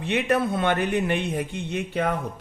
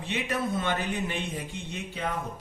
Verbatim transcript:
ये टर्म हमारे लिए नई है कि ये क्या होता है।